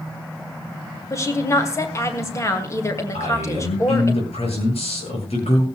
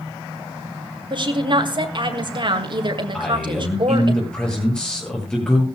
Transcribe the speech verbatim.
But she did not set Agnes down either in the cottage or in... I am in the presence of the good